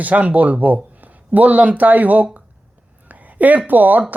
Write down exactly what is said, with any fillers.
শান বলবো। বললাম তাই হোক। এরপর